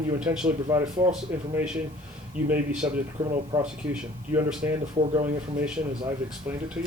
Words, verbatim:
you intentionally provided false information, you may be subject to criminal prosecution. Do you understand the foregoing information as I've explained it to you?